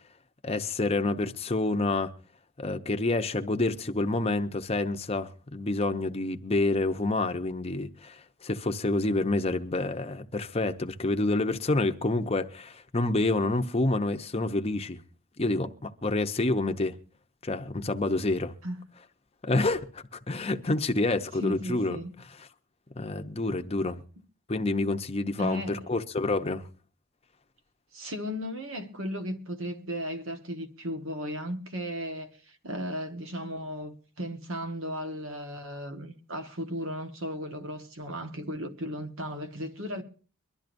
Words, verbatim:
essere una persona eh, che riesce a godersi quel momento senza il bisogno di bere o fumare, quindi se fosse così per me sarebbe perfetto, perché vedo delle persone che comunque non bevono, non fumano e sono felici. Io dico, ma vorrei essere io come te, cioè un sabato sera. Non ci riesco, te Sì, lo sì, giuro. sì. È duro, è duro. Quindi mi consigli di fare un Eh, percorso proprio. Secondo me è quello che potrebbe aiutarti di più poi, anche eh, diciamo pensando al, al futuro, non solo quello prossimo, ma anche quello più lontano, perché se tu tra